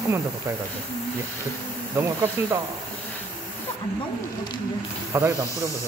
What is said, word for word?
조금만 더 가까이 가죠. 예, 넘어가 깝습니다. 안 나오는 것 같은데. 바닥에다 한번 뿌려보세요.